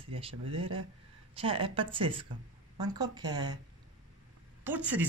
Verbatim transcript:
si riesce a vedere, cioè è pazzesco, manco che puzze di